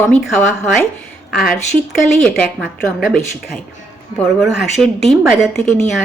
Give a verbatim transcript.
কমই খাওয়া হয়, আর শীতকালেই এটা একমাত্র আমরা বেশি খাই। বড় বড় হাঁসের ডিম বাজার থেকে নিয়ে